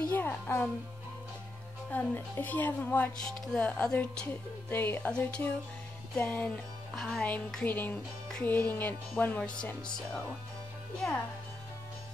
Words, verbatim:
Yeah, um, um, if you haven't watched the other two, the other two, then I'm creating creating it one more sim. So, yeah.